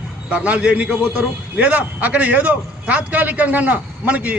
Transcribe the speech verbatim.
ధర్నాలు చేయనీకపోతారు, లేదా అక్కడ ఏదో తాత్కాలికంగా మనకి